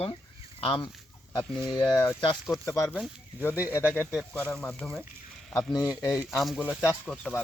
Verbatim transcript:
আম আপনি চাষ করতে পারবেন যদি এটাকে টেপ করার মাধ্যমে আপনি এই আমগুলো চাষ করতে পারবেন।